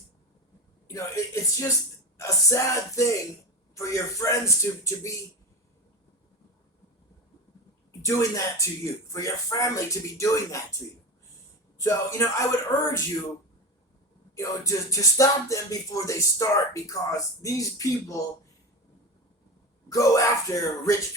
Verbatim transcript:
you know, it, it's just a sad thing for your friends to, to be doing that to you, for your family to be doing that to you. So, you know, I would urge you, you know, to, to stop them before they start, because these people go after rich